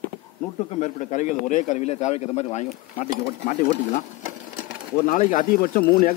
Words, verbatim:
நூற்றுக்கும் மேற்பட்ட கருவிகள் ஒரே கருவியில் தேவைக்கிற மாதிரி வாங்கி மாட்டிக்கு மாட்டி ஓட்டிக்கலாம். ஒரு நாளைக்கு அதிகபட்சம் மூணு